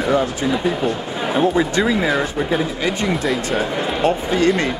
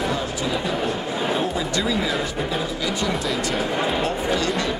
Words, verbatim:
are averaging the people. And what we're doing there is we're getting edging data off the image